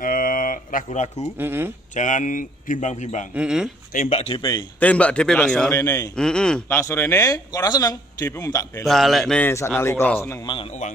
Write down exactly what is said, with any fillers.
ragu-ragu, uh, mm -hmm. jangan bimbang-bimbang. Mm -hmm. Tembak D P. Tembak D P Bang ya. Langsung rene. Mm -hmm. Langsung rene kok ora seneng, D P mu tak balik. Balik nih sak nalika. Ora seneng mangan uang.